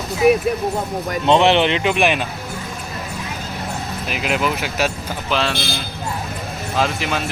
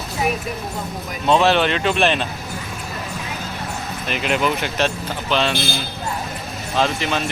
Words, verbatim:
मोबाईलवर यूट्यूबला आहे ना. इकडे बघू शकतात आपण मारुती मंदिर